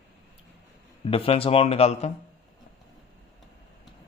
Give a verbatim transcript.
Difference amount निकालते हैं।